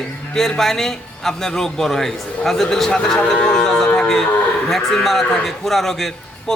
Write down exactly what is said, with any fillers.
টের পায়নি আপনার রোগ বড় হয়ে গেছে। আর যদি সাথে সাথে পরিচর্যা থাকে, ভ্যাকসিন মারা থাকে, খুরা রোগের